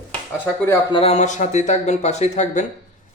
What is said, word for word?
আশা করি আপনারা আমার সাথেই থাকবেন, পাশেই থাকবেন।